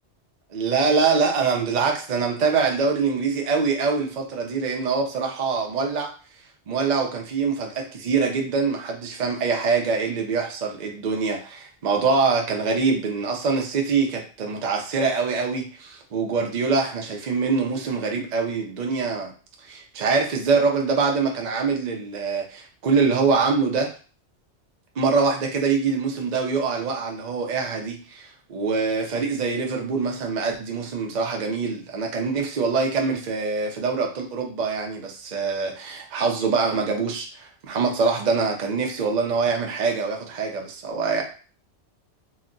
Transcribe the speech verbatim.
لا لا لا، انا بالعكس، انا متابع الدوري الانجليزي قوي قوي الفتره دي، لان هو بصراحه مولع. مولع، وكان فيه مفاجآت كتيره جدا، محدش فاهم اي حاجه، ايه اللي بيحصل، ايه الدنيا. موضوع كان غريب ان اصلا السيتي كانت متعثره قوي قوي، وجوارديولا احنا شايفين منه موسم غريب قوي الدنيا. مش عارف ازاي الراجل ده بعد ما كان عامل ال- كل اللي هو عامله ده، مرة واحدة كده يجي الموسم ده ويقع الوقعة اللي هو وقعها دي. وفريق زي ليفربول مثلا مأدي موسم بصراحة جميل، أنا كان نفسي والله يكمل في في دوري أبطال أوروبا يعني، بس آه، حظه بقى ما جابوش. محمد صلاح ده أنا كان نفسي والله إن هو يعمل حاجة وياخد حاجة، بس هو يعني.